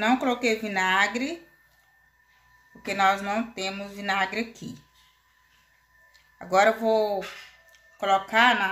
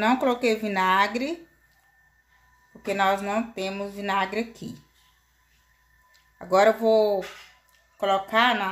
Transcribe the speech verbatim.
Não coloquei vinagre, porque nós não temos vinagre aqui. Agora eu vou colocar na